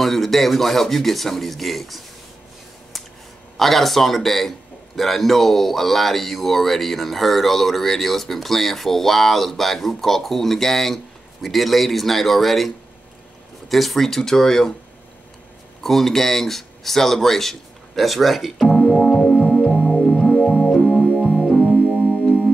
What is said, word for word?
What we're gonna do today, we're gonna help you get some of these gigs. I got a song today that I know a lot of you already you know, heard all over the radio. It's been playing for a while. It's by a group called Kool and the Gang. We did Ladies Night already. But this free tutorial, Kool and the Gang's Celebration. That's right.